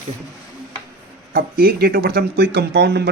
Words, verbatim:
अब एक date of birth हम कोई कंपाउंड नंबर